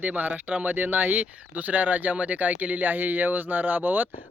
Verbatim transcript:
महाराष्ट्रामध्ये नाही दुसऱ्या राज्यामध्ये काय केलेली आहे योजना राबवत